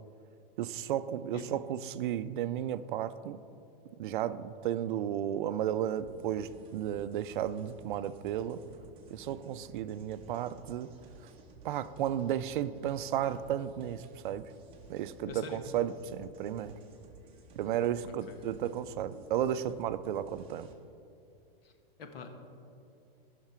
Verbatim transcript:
Eu só, eu só consegui, da minha parte, já tendo a Madalena depois de deixado de tomar a pílula, eu só consegui, da minha parte, pá, quando deixei de pensar tanto nisso, percebes? É isso que eu É te sério? aconselho, sim, primeiro. Primeiro é isso que eu Ok. te eu te aconselho. Ela deixou de tomar a pílula há quanto tempo? Epá,